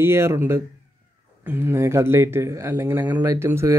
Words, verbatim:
ചെയ്യാറുണ്ട്, കട്ലേറ്റ് അല്ലെങ്കിൽ അങ്ങനെയുള്ള ഐറ്റംസ്